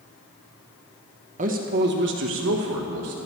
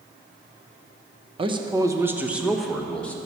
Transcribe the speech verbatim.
I suppose Mister Snowford will